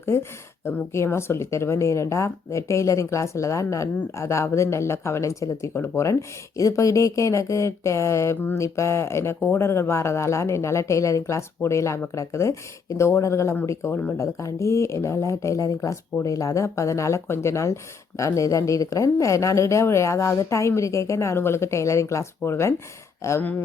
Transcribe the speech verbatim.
முக்கியமாக சொல்லி தருவேன். ஏனெண்டா டெய்லரிங் கிளாஸில் தான் நான் அதாவது நல்ல கவனம் செலுத்தி கொண்டு போகிறேன். இது இப்போ இடையே எனக்கு இப்போ எனக்கு ஓர்டர்கள் வரதால என்னால் டெய்லரிங் கிளாஸ் போட இல்லாமல் கிடக்குது. இந்த ஓர்டர்களை முடிக்கணும்ன்றதுக்காண்டி என்னால் டெய்லரிங் கிளாஸ் போட இல்லாது. அப்போ அதனால் கொஞ்ச நாள் நான் இதாண்டி இருக்கிறேன். நான் இட அதாவது டைம் இருக்க நான் உங்களுக்கு டெய்லரிங் கிளாஸ் போடுவேன்.